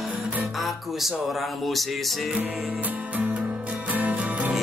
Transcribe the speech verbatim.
Aku seorang musisi